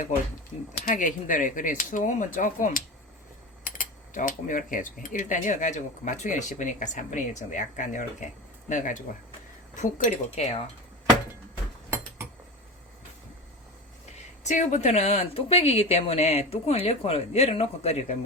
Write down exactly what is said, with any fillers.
하기 힘들어요. 그래서 소금은 조금 조금 이렇게 해줄게. 일단 넣어가지고 맞추기는 씹으니까 삼분의 일 정도 약간 이렇게 넣어가지고 푹 끓여볼게요. 지금부터는 뚝배기이기 때문에 뚜껑을 열고 열어놓고 끓일 겁니다.